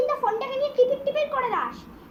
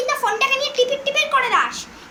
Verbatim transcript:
ফোনটাকে নিয়ে টিপির টিপির করে দাস।